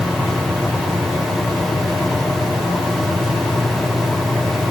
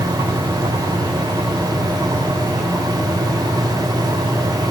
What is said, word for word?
(no speech)